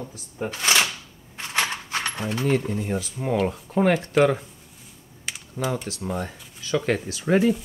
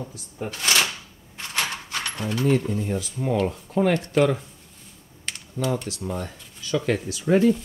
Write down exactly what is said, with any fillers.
What is that? I need in here small connector. Now this my socket is ready.